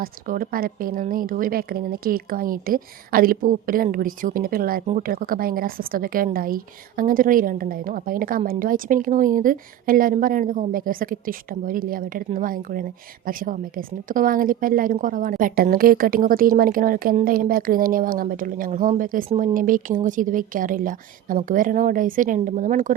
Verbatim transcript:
കാസർഗോഡ് പരപ്പയിൽ നിന്ന് ഏതോ ഒരു ബേക്കറിയിൽ നിന്ന് കേക്ക് വാങ്ങിയിട്ട് അതിൽ പൂപ്പൽ കണ്ടുപിടിച്ചു. പിന്നെ പിള്ളേർക്കും കുട്ടികൾക്കൊക്കെ ഭയങ്കര അസ്വസ്ഥതയൊക്കെ ഉണ്ടായി. അങ്ങനത്തെ ഒരു റീൽ കണ്ടുണ്ടായിരുന്നു. അപ്പോൾ അതിൻ്റെ കമൻറ്റ് വായിച്ചപ്പോൾ എനിക്ക് തോന്നിയത് എല്ലാവരും പറയുന്നത് ഹോം ബേക്കേഴ്സൊക്കെ ഇത്ര ഇഷ്ടം പോലെ ഇല്ലേ, അവരുടെ അടുത്ത് നിന്ന് വാങ്ങിക്കൂടെയാണ്. പക്ഷേ ഹോം ബേക്കേഴ്സിന് ഇതൊക്കെ വാങ്ങൽ ഇപ്പോൾ എല്ലാവരും കുറവാണ്. പെട്ടെന്ന് കേക്ക് കട്ടിങ്ങൊക്കെ തീരുമാനിക്കുന്നവർക്ക് എന്തായാലും ബേക്കറിയിൽ തന്നെ വാങ്ങാൻ പറ്റുള്ളൂ. ഞങ്ങൾ ഹോം ബേക്കേഴ്സിന് മുന്നേ ബേക്കിംഗ് ഒക്കെ ചെയ്ത് വെക്കാറില്ല. നമുക്ക് വരുന്ന ഓർഡേഴ്സ് രണ്ട് മൂന്ന് മണിക്കൂർ